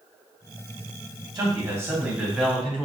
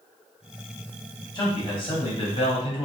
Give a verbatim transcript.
chunky has suddenly developed into